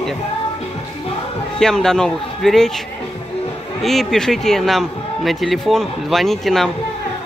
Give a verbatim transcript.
Всем до новых встреч. И пишите нам на телефон, звоните нам.